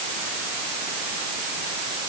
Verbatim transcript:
(no speech)